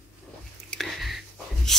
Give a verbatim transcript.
(no speech)